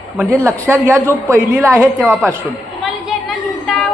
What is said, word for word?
म्हणजे लक्षात घ्या, जो पहिलीला आहे तेव्हापासून